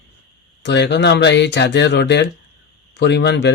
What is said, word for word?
তো এখন আমরা এই ছাদের রডের পরিমাণ বের